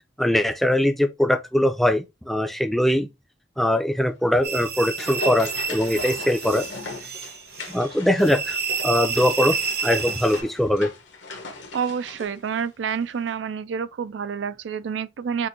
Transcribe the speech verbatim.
Naturally যে প্রোডাক্টগুলো হয় সেগুলোই এখানে প্রোডাক্ট প্রোডাকশন করা এবং এটাই সেল করা। তো দেখা যাক, দোয়া করো, আই হোপ ভালো কিছু হবে। অবশ্যই, তোমার প্ল্যান শুনে আমার নিজেরও খুব ভালো লাগছে যে তুমি একটুখানি